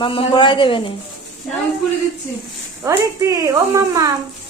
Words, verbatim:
মাম্মা পড়াই দেবে না, আমি খুলে দিচ্ছি। ও দেখতি ও মাম্মা